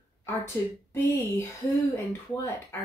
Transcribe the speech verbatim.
are to be who and what our